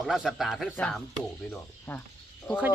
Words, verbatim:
ออกลาสตาร์ทั้งสามตัวพี่น้อง